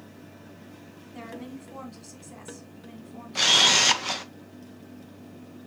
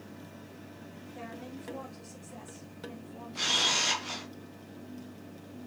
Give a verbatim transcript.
There are many forms of success. Many forms of